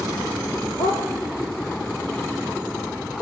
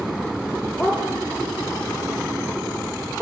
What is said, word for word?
(no speech)